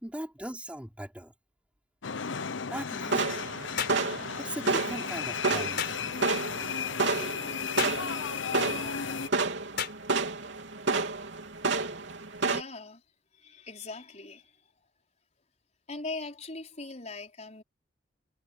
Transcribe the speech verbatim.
That does sound better. At least it's a different kind of challenge. Yeah, exactly. And I actually feel like I'm